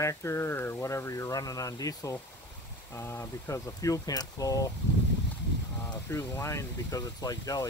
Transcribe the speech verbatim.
tractor or whatever you're running on diesel uh, because the fuel can't flow uh, through the lines because it's like jelly.